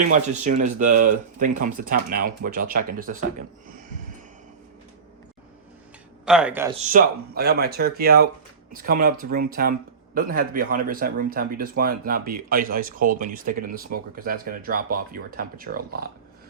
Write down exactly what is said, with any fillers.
pretty much as soon as the thing comes to temp now, which I'll check in just a second. Alright guys, so I got my turkey out. It's coming up to room temp. Doesn't have to be one hundred percent room temp. You just want it to not be ice ice cold when you stick it in the smoker, because that's going to drop off your temperature a lot.